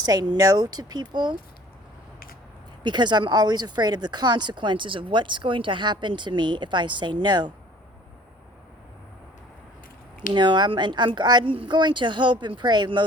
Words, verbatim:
say no to people because I'm always afraid of the consequences of what's going to happen to me if I say no. You know, I'm I'm I'm going to hope and pray most